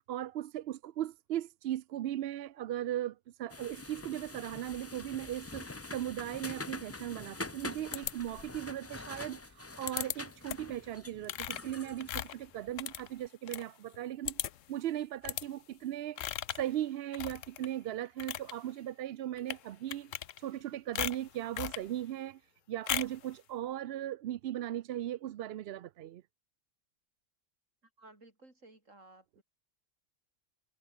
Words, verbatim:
और उससे उसको उस इस चीज़ को भी मैं अगर स इस चीज़ को भी अगर सराहना मिले तो भी मैं इस समुदाय में अपनी पहचान बना सकती हूँ। मुझे एक मौके की ज़रूरत है शायद और एक छोटी पहचान की ज़रूरत है, जिसके लिए मैं अभी छोटे-छोटे कदम भी उठाती हूँ जैसे कि मैंने आपको बताया, लेकिन मुझे नहीं पता कि वो कितने सही हैं या कितने गलत हैं। तो आप मुझे बताइए जो मैंने अभी छोटे-छोटे कदम लिए क्या वो सही हैं या फिर मुझे कुछ और नीति बनानी चाहिए? उस बारे में ज़रा बताइए। हाँ, बिल्कुल सही कहा आपने।